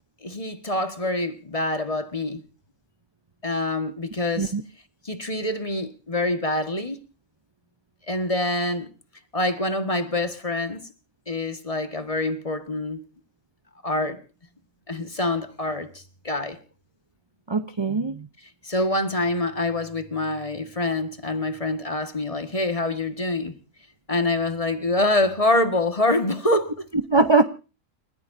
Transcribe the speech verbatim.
he talks very bad about me, um, because he treated me very badly. And then, like, one of my best friends is like a very important art sound art guy. Okay. So one time I was with my friend, and my friend asked me like, "Hey, how you doing?" And I was like, "Oh, horrible, horrible."